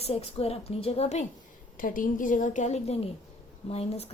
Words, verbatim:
x square अपनी जगह पे, थर्टीन की जगह क्या लिख देंगे माइनस